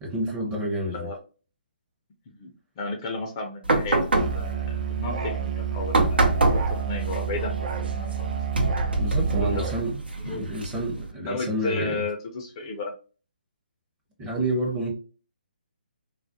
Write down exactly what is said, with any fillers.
اكيد في الظهر جامد يعني. آه، لو هنتكلم مثلا من ناحية نون تكنيكال أو التقنية هو بعيدا عن بالظبط. هو الانسان الانسان ناوي الانسان ت- تدوس في إيه بقى؟ يعني برضه